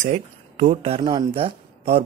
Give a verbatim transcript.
side to turn on the power